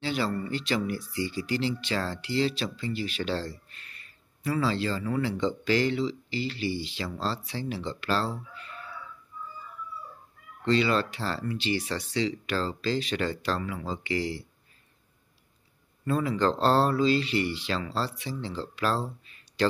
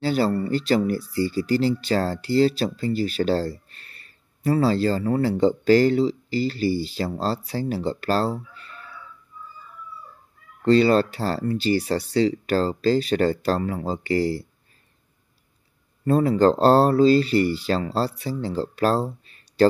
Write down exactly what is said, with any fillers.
Nhớ rằng ít chồng liệt sĩ cứ tin anh trà thiết trọng phanh dư cho đời. Nó nói giờ nó nâng gỡ bế lũ ý lì chồng ót xanh nâng gỡ plau. Quy lo thả mình chỉ sở sự trầu bế cho đời tóm lòng ok. Nó nâng gỡ o lũ ý lì chồng ót xanh nâng gỡ plau. Cho